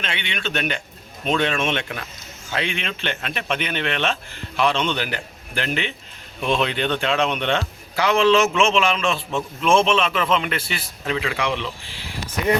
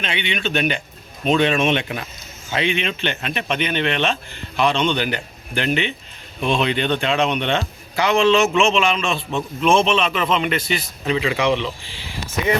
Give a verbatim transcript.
ఐదు యూనిట్లు దండే మూడు వేల రెండు వందలు లెక్కన ఐదు యూనిట్లే అంటే పదిహేను వేల ఆరు వందలు దండే దండి ఓహో ఇదేదో తేడా ఉందరా. కావల్లో గ్లోబల్ ఆగ్రో గ్లోబల్ ఆగ్రోఫార్మ్ ఇండస్ట్రీస్ అని పెట్టాడు కావల్లో. సేమ్